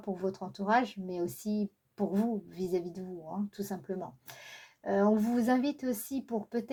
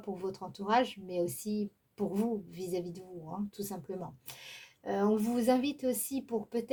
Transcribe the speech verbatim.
pour votre entourage, mais aussi pour vous, vis-à-vis de vous, hein, tout simplement. Euh, on vous invite aussi pour peut-être